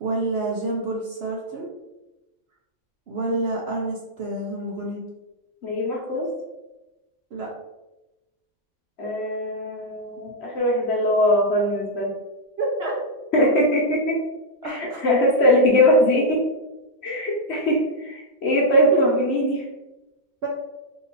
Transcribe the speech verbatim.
ولا جان بول سارتر ولا ارنست همغولي؟ نجيب محفوظ. لا. آه... اخر واحد ده اللي هو هرمز ده. لسه الاجابه دي. ايه طيب طمنيني.